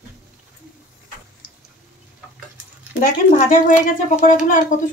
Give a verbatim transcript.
দেখেন ভাজা হয়ে গেছে পকোড়াগুলো, আর কত